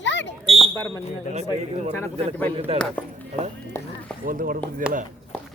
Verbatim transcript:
ಈ ಬಾರ ಮನೆ ಚೆನ್ನಾಗಿ ಒಂದು ಹೊರಬಿದ್ದಿಲ್ಲ